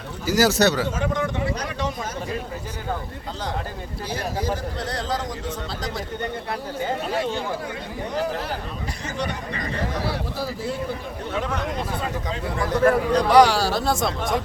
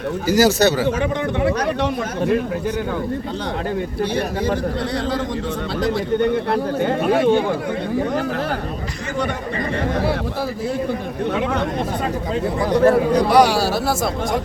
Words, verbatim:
engineer ಸಾಹೇಬ್ರ ರಂಗ ಸಾಹೇಬ್